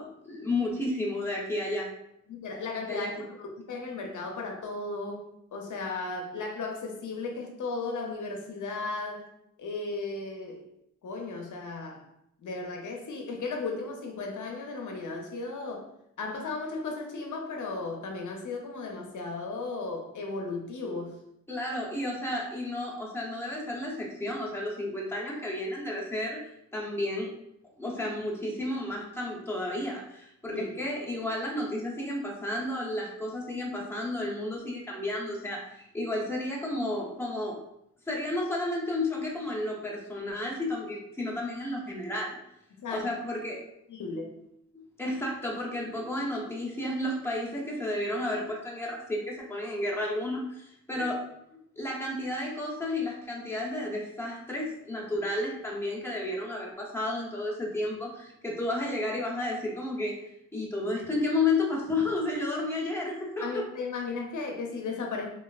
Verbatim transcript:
muchísimo de aquí a allá, Literal, la de cantidad allá de aquí. productos que hay en el mercado para todo, o sea, la lo accesible que es todo, la universidad, eh, coño, o sea, de verdad que sí. Es que los últimos cincuenta años de la humanidad han sido han pasado muchas cosas chimbas, pero también han sido como demasiado evolutivos. Claro, y o sea, y no, o sea, no debe ser la excepción, o sea, los cincuenta años que vienen debe ser también, o sea, muchísimo más tam- todavía, porque es Sí. que igual las noticias siguen pasando, las cosas siguen pasando, el mundo sigue cambiando, o sea, igual sería como, como, sería no solamente un choque como en lo personal, sino, sino también en lo general. O Exacto, sea, porque horrible. exacto, porque el poco de noticias, los países que se debieron haber puesto en guerra, si es que se ponen en guerra algunos, pero la cantidad de cosas y las cantidades de desastres naturales también que debieron haber pasado en todo ese tiempo, que tú vas a llegar y vas a decir como que, ¿y todo esto en qué momento pasó? O sea, yo dormí ayer. A mí, ¿te imaginas que, que si desaparece